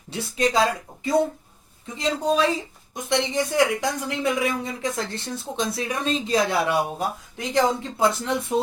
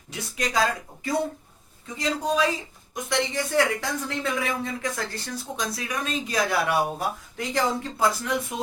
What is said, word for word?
जिसके कारण, क्यों? क्योंकि इनको भाई उस तरीके से रिटर्न्स नहीं मिल रहे होंगे, उनके सजेशंस को कंसीडर नहीं किया जा रहा होगा, तो ये क्या उनकी पर्सनल सोच